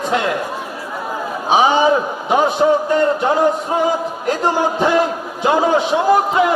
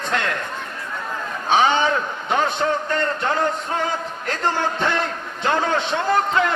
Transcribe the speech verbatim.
আর দর্শকদের জনস্রোত ইতিমধ্যে জনসমুদ্রে